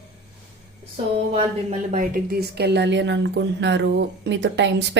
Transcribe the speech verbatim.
so వాళ్ళు మిమ్మల్ని బయటకు తీసుకెళ్ళాలి అని అనుకుంటున్నారు, మీతో టైం స్పెండ్